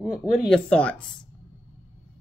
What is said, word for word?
What are your thoughts?